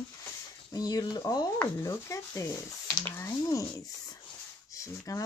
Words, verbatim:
When you, oh, look at this. Nice. She's gonna